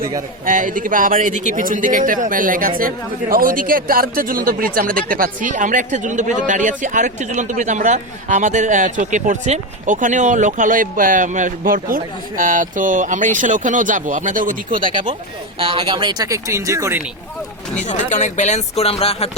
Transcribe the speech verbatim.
এদিকে আবার এদিকে পিছন দিকে একটা লেক আছে, ওইদিকে একটা আরেকটা ঝুলন্ত ব্রিজ আমরা দেখতে পাচ্ছি। আমরা একটা ঝুলন্ত ব্রিজে দাঁড়িয়ে আছি, আরেকটা ঝুলন্ত ব্রিজ আমরা আমাদের চোখে পড়ছে, ওখানেও লোকালয় ভরপুর। তো আমরা ইনশাল্লাহ ওখানেও যাবো, আপনাদের ওদিকেও দেখাবো। আগে আমরা এটাকে একটু এনজয় করে নিই, নিজেদেরকে অনেক ব্যালেন্স করে আমরা